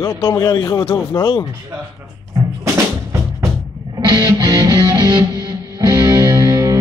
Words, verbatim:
Well, Tom, we gaan hier gewoon over nou.